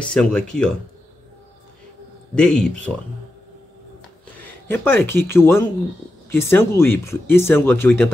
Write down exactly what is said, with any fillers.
esse ângulo aqui, ó, D Y. Repare aqui que o ângulo, que esse ângulo Y, esse ângulo aqui oitenta